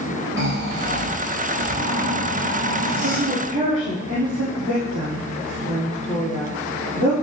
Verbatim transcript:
Parachute innocent victim, Montoya.